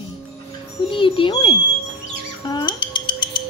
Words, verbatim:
What are you doing? Huh?